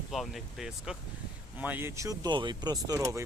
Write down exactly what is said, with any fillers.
плавних дисках. Має чудовий просторовий